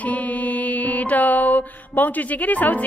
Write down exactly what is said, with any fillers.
祈禱，望住自己啲手指。